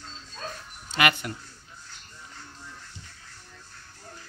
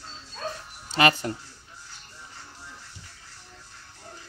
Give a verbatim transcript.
Action.